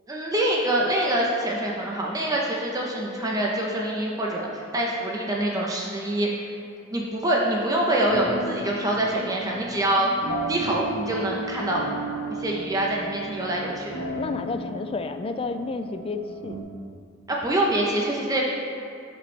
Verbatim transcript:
嗯，另一个另一个潜水很好，另一个其实就是你穿着救生衣或者带浮力的那种湿衣，你不会你不用会游泳，你自己就漂在水面上，你只要低头，你就能看到一些鱼啊在你面前游来游去的。那哪叫潜水啊？那叫练习憋气。啊，不用憋气，就是这。